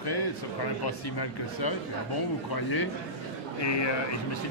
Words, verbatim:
Ils sont quand même pas si mal que ça. Bon, vous croyez? Et, euh, et je me suis